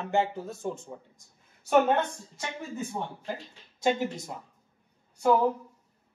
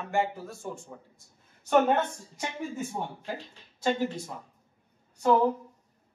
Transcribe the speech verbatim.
come back to the source vertex. So let us check with this one, right? Check with this one. So